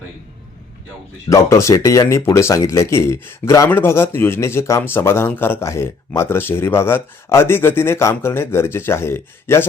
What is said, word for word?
Doctor Shete यांनी पुढे सांगितले की ग्रामीण भागात योजनेचे काम समाधानकारक आहे, मात्र शहरी भागात अधिक गतीने काम करणे गरजेचे आहे. या